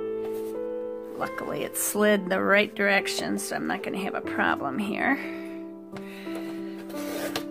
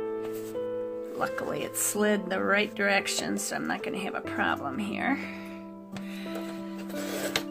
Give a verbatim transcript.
Luckily it slid the right direction, so I'm not going to have a problem here.